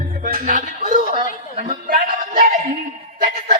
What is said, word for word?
ನಮ್ಮ ಪ್ರಾಣ ಒಂದೇ